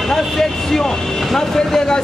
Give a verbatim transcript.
na section, na fédération.